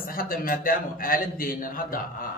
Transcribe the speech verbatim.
hadda maadaama aaladeenan hadda